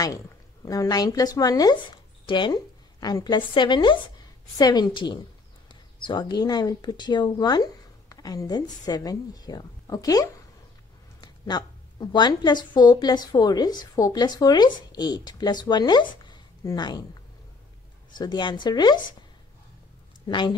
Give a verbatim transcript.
nine. Now nine plus one is ten and plus seven is seventeen. So again I will put here one and then seven here. Okay. Now one plus four plus four is, four plus four is eight, plus one is nine. So the answer is nine hundred.